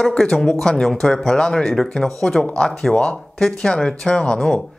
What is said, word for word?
새롭게 정복한 영토에 반란을 일으키는 호족 아티와 테티안을 처형한 후